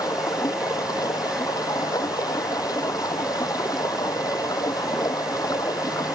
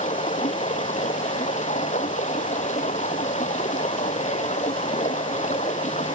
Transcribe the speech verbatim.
(no speech)